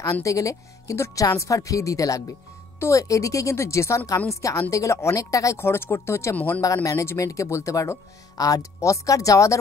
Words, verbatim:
আনতে গেলে কিন্তু ট্রান্সফার ফি দিতে লাগবে। তো এদিকে কিন্তু জেসন কামিংসকে আনতে গেলে অনেক টাকায় খরচ করতে হচ্ছে মোহনবাগান ম্যানেজমেন্টকে বলতে পারো। আর অস্কার জাওয়াদার